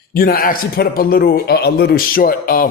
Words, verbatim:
you know, I actually put up a little, a little short of